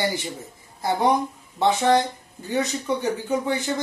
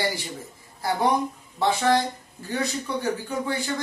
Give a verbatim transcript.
হিসেবে এবং বাসায় গৃহশিক্ষকের বিকল্প হিসেবে